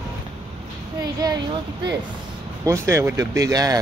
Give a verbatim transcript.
Hey, Daddy, look at this. What's that with the big eyes?